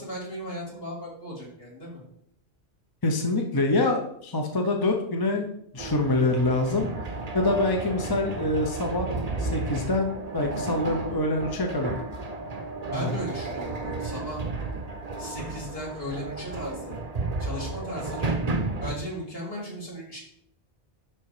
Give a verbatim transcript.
belki benim hayatım daha farklı olacak yani, değil mi? Kesinlikle. Ya haftada dört güne düşürmeleri lazım. Ya da belki misal e, sabah sekizden belki sallıyorum öğlen üçe kadar. Ben de öyle düşünüyorum. Sabah sekizden öğlen üçe tarzı çalışma tarzı bence mükemmel, çünkü sen